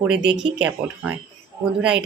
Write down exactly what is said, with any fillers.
করে দেখি কেমন হয় বন্ধুরা।